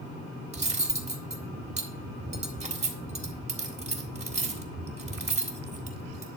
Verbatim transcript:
(no speech)